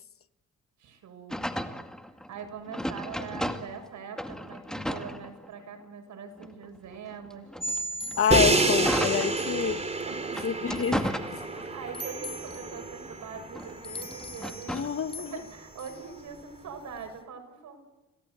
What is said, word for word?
Show. Aí começaram a, dessa época, mais pra cá, começaram a surgir os emos. Ah, é, foi, foi aí que... Aí que a gente começou a perturbar a vida dele. Hoje em dia eu sinto saudade, eu falo, por favor.